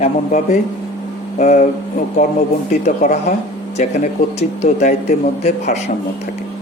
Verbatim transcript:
এমনভাবে কর্মবণ্টিত করা হয় যেখানে কর্তৃত্ব দায়িত্বের মধ্যে ভারসাম্য থাকে।